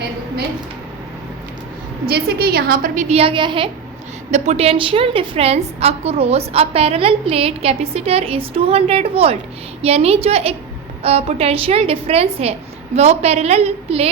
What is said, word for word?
रूप में, जैसे कि यहाँ पर भी दिया गया है the potential difference across a parallel plate capacitor is two hundred volt, यानी जो एक पोटेंशियल डिफरेंस है वो पैरेलल प्लेट